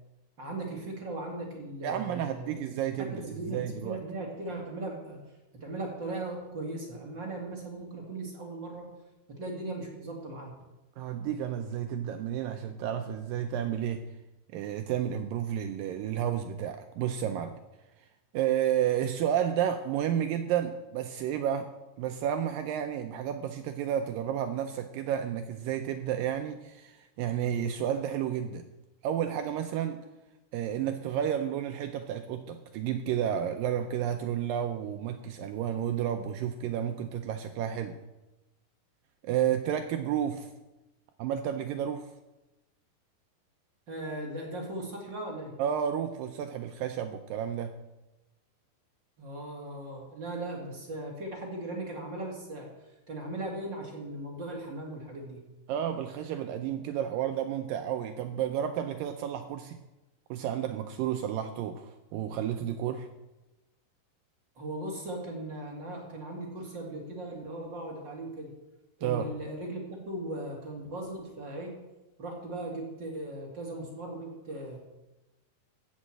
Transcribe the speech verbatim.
عندك الفكره وعندك ال- يا عم انا هديك ازاي تلبس بس في ازاي ناس في ناس دلوقتي. بتعملها كتير، هتعملها ب- هتعملها بطريقه كويسه، اما انا مثلا ممكن اكون لسه اول مره فتلاقي الدنيا مش متظبطه معايا. هديك انا ازاي تبدأ منين عشان تعرف ازاي تعمل ايه. اه تعمل امبروف للهاوس بتاعك. بص يا معلم، اه السؤال ده مهم جدا، بس ايه بقى، بس اهم حاجة يعني بحاجات بسيطة كده تجربها بنفسك كده انك ازاي تبدأ يعني. يعني السؤال ده حلو جدا. اول حاجة مثلا اه انك تغير لون الحيطة بتاعت اوضتك. تجيب كده، جرب كده، هات رولة ومكس الوان واضرب وشوف كده ممكن تطلع شكلها حلو. اه تركب روف. عملت قبل كده روف؟ آه ده, ده فوق السطح بقى ولا ايه؟ اه روف والسطح بالخشب والكلام ده. اه لا لا، بس آه، في حد جيراني كان عاملها، بس آه، كان عاملها باين عشان موضوع الحمام والحاجات دي. اه بالخشب القديم كده. الحوار ده ممتع قوي. طب جربت قبل كده تصلح كرسي؟ كرسي عندك مكسور وصلحته وخليته ديكور. هو بص، كان انا كان عندي كرسي قبل كده اللي هو بقعد عليه وكده، كان ال- اه الرجل بتاعته آه، كانت باظت، فايه رحت بقى جبت آه، كذا مسمار وجبت